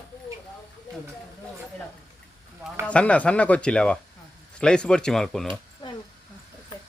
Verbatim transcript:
ಸಣ್ಣ ಸಣ್ಣ ಕೊಚ್ಚಿಲ್ಲವಾ ಸ್ಲೈಸ್ ಬರ್ಚಿ ಮಲ್ಪುನು